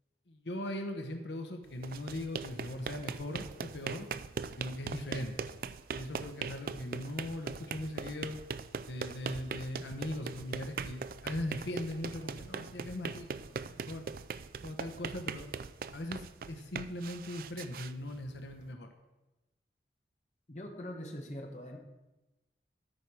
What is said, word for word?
Y yo ahí lo que siempre uso, que no digo que el sabor sea mejor o peor, sino que es diferente. Eso creo que es algo que no lo escucho muy seguido de, de, de amigos o familiares que a veces defienden mucho porque no, ya que es más mejor o tal cosa, pero a veces es simplemente diferente y no necesariamente mejor. Yo creo que eso es cierto, ¿eh?